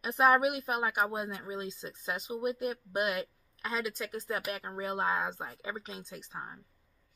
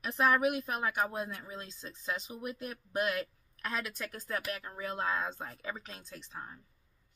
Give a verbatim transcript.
And so I really felt like I wasn't really successful with it, but I had to take a step back and realize, like, everything takes time.